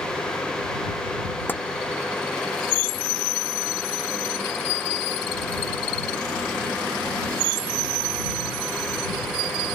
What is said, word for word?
(no speech)